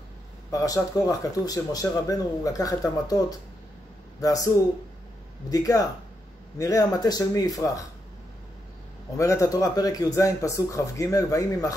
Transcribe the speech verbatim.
פרשת קורח כתוב שמשה רבנו לקח את המטות ועשו בדיקה, נראה המטה של מי יפרח. אומרת התורה פרק י"ז פסוק כ"ג, ויהי ממחר